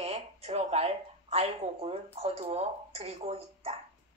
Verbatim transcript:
들어갈 알곡을 거두어 드리고 있다.